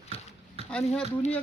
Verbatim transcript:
आणि ह्या दोन्ही